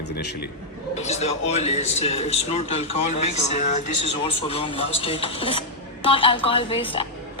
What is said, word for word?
initially. This is the oil is uh, it's not alcohol mix. Uh, this is also long lasting. This is not alcohol based.